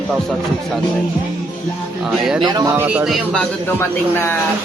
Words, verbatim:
one thousand six hundred. Ayan, meron kami dito yung bagong dumating na